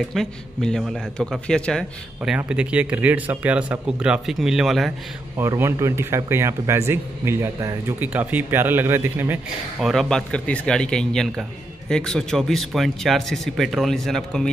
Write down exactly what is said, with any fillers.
में मिलने वाला है, तो काफ़ी अच्छा है। और यहाँ पे देखिए एक रेड सा प्यारा सा आपको ग्राफिक मिलने वाला है और वन ट्वेंटी फाइव का यहाँ पे बैजिंग मिल जाता है, जो कि काफ़ी प्यारा लग रहा है देखने में। और अब बात करते हैं इस गाड़ी का इंजन का। एक सौ चौबीस पॉइंट चार सीसी पेट्रोल इंजन आपको मिल